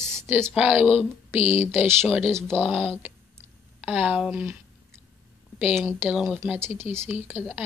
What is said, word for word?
This probably will be the shortest vlog um being dealing with my T T C because I